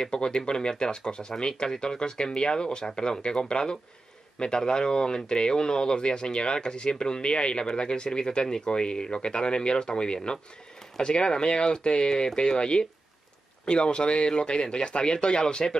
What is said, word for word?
poco tiempo en enviarte las cosas. A mí casi todas las cosas que he enviado, o sea, perdón, que he comprado, me tardaron entre uno o dos días en llegar, casi siempre un día, y la verdad que el servicio técnico y lo que tarda en enviarlo está muy bien, ¿no? Así que nada, me ha llegado este pedido de allí y vamos a ver lo que hay dentro. Ya está abierto, ya lo sé, pero